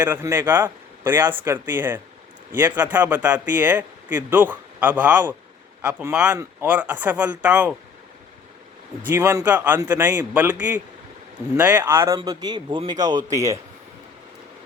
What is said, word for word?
रखने का प्रयास करती है। यह कथा बताती है कि दुख, अभाव, अपमान और असफलताओं जीवन का अंत नहीं बल्कि नए आरंभ की भूमिका होती है।